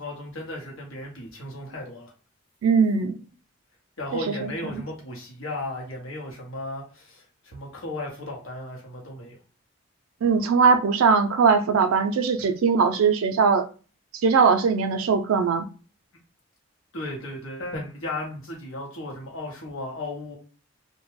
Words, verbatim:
高中真的是跟别人比轻松太多了。嗯。然后也没有什么补习啊，也没有什么什么课外辅导班啊，什么都没有。嗯，从来不上课外辅导班，就是只听老师学校学校老师里面的授课吗？对对对，在你家你自己要做什么奥数啊、奥物